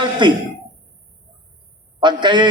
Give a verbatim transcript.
Pag kayo